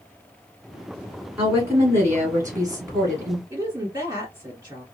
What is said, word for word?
How Wickham and Lydia were to be supported in... It isn't that, said Charles.